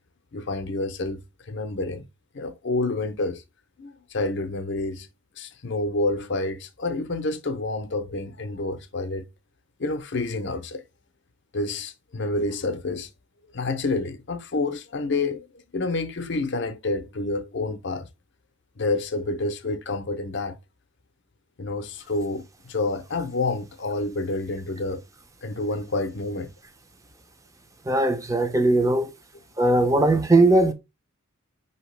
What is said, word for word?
You find yourself remembering, you know, old winters, childhood memories, snowball fights, or even just the warmth of being indoors while it, you know, freezing outside. This memories surface naturally, not forced, and they, you know, make you feel connected to your own past. There's a bittersweet comfort in that, you know, slow joy and warmth all bundled into the into one quiet moment. Yeah, exactly. You know, uh, what I think that